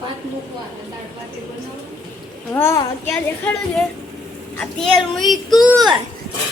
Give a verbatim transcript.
ભાત મૂકવા દાળ ભાત બનાવો. હા ક્યાં દેખાડો છે આ તેલ મૂક્યું